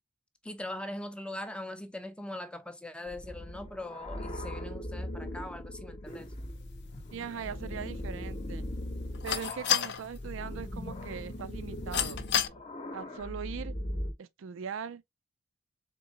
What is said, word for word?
y trabajares en otro lugar, aún así tenés como la capacidad de decirle no, pero ¿y si se vienen ustedes para acá o algo así, me entendés? Y ajá, ya sería diferente. Pero es que cuando estás estudiando es como que estás limitado a solo ir, estudiar